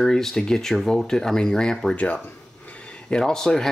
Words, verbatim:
to get your voltage, I mean your amperage up. It also has